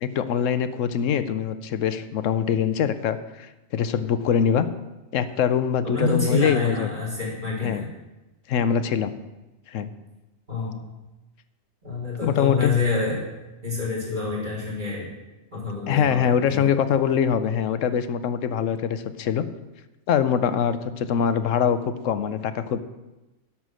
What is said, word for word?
একটু অনলাইনে খোঁজ নিয়ে তুমি হচ্ছে বেশ মোটামুটি রেঞ্জের একটা রিসোর্ট বুক করে নিবা। একটা রুম বা দুইটা তোমরা তো রুম ছিলা হইলেই হয়ে এখন যাবে। সেন্ট হ্যাঁ, মার্টিনে? হ্যাঁ আমরা ছিলাম। হ্যাঁ, ও, তাহলে তো তোমরা মোটামুটি। যে রিসোর্টে ছিল ওইটার সঙ্গে কথা বললেই হ্যাঁ, হ্যাঁ হবে। ওটার সঙ্গে কথা বললেই হবে। হ্যাঁ, ওটা বেশ মোটামুটি ভালো একটা রিসোর্ট ছিল। আর মোটা আর হচ্ছে তোমার ভাড়াও খুব কম, মানে টাকা খুব